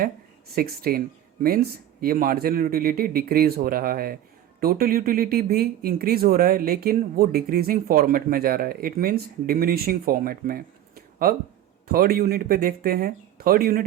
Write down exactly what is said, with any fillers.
है sixteen, means ये marginal utility decrease हो रहा है। टोटल यूटिलिटी भी इंक्रीज़ हो रहा है लेकिन वो डिक्रीजिंग फॉर्मेट में जा रहा है, इट मीन्स डिमिनिशिंग फॉर्मेट में। अब थर्ड यूनिट पे देखते हैं। Third unit